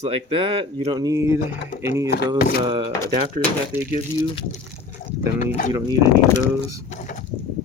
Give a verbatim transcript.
like that. You don't need any of those uh, adapters that they give you. Then you don't need any of those.